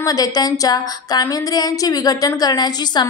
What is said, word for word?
मध्ये त्यांच्या कामेंद्रियांचे विघटन करण्याची